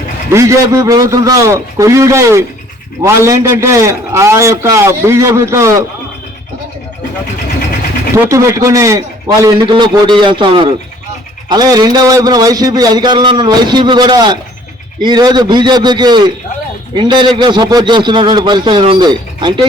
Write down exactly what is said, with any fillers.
BJP ప్రభుత్వంతో కొల్యూడై వాళ్ళు ఏంటంటే ఆ యొక్క బీజేపీతో పొత్తు పెట్టుకుని వాళ్ళు ఎన్నికల్లో పోటీ చేస్తూ ఉన్నారు. అలాగే రెండో వైపున వైసీపీ అధికారంలో ఉన్న వైసీపీ కూడా ఈరోజు బీజేపీకి ఇండైరెక్ట్గా సపోర్ట్ చేస్తున్నటువంటి పరిస్థితి ఉంది. అంటే